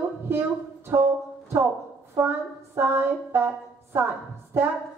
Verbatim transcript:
heel, toe, toe, front, side, back, side, step,